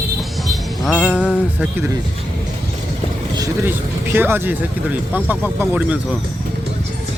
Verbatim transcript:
아, 새끼들이 지들이 피해가지 새끼들이 빵빵빵빵 거리면서